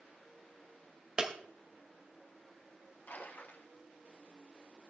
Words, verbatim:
(no speech)